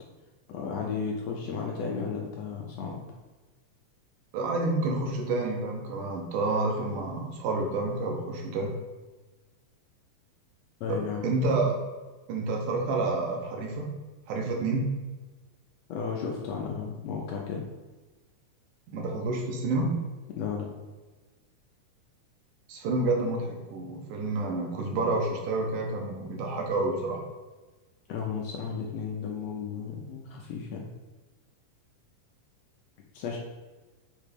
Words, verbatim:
يعني تخش معانا تاني ولا انت صعب؟ لا عادي ممكن اخش تاني فاهم، كمان طالما داخل مع اصحابي قدامك او اخش تاني. طيب طب يا عم. انت انت اتفرجت على الحريفة حريفة اتنين؟ اه شفته على موقع كده. ما دخلتوش في السينما؟ لا لا. بس فيلم بجد مضحك، وفيلم كزبرة وششتاوي كده كانوا بيضحكوا أوي بصراحة. هم الصراحة الاتنين دمهم خفيف يعني. بس